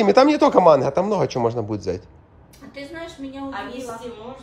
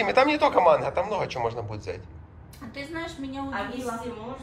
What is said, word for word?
И там не только манго, там много чего можно будет взять. А ты знаешь, меня удивило. А вести можно?